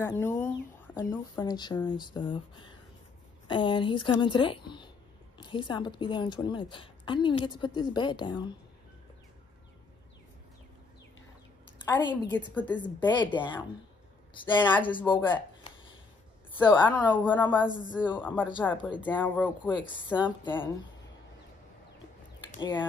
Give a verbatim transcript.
Got new, a new furniture and stuff. And he's coming today. He's not about to be there in twenty minutes. I didn't even get to put this bed down. I didn't even get to put this bed down. And I just woke up. So I don't know what I'm about to do. I'm about to try to put it down real quick. Something. Yeah.